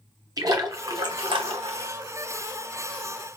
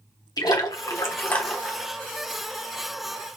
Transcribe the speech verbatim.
(no speech)